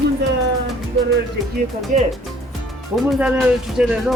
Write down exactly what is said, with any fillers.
보문산 이거를 이제 기획한 게 보문산을 주제로 해서